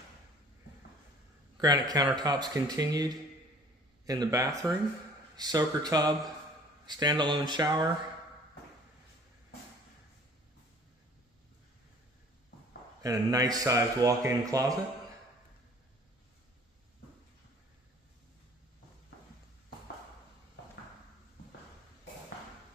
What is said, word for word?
Granite countertops continued in the bathroom. Soaker tub, standalone shower. And a nice sized walk-in closet.